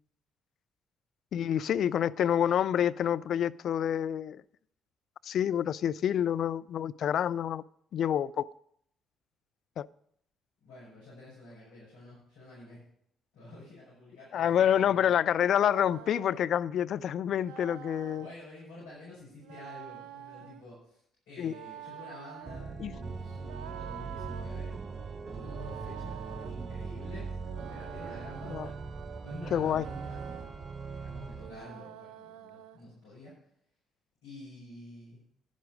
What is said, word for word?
y sí, y con este nuevo nombre y este nuevo proyecto de, así, por así decirlo, nuevo, nuevo Instagram, no, llevo poco. Claro. Bueno, pero ya tenés una carrera, yo no, yo no me animé todavía a publicar. Ah, bueno, no, pero la carrera la rompí porque cambié totalmente lo que... Bueno, no importa, al menos hiciste algo, pero tipo, eh, sí. Yo tuve una banda y... en su momento dos mil diecinueve, tocamos dos fechas increíbles, me metieron a gran banda. Oh, qué guay. Dejamos de tocar, no, no se podía. Y